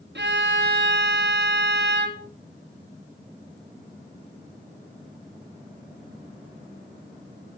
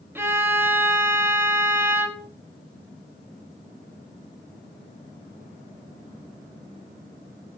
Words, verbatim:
(no speech)